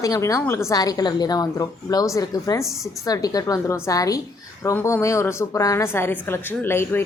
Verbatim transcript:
பார்த்திங்க அப்படின்னா உங்களுக்கு சாரீ கலர்லேயே தான் வந்துடும். ப்ளவுஸ் இருக்குது ஃப்ரெண்ட்ஸ். சிக்ஸ் தேர்ட்டி கட் வந்துடும் சாரீ. ரொம்பவுமே ஒரு சூப்பரான சாரீஸ் கலெக்ஷன். Light weight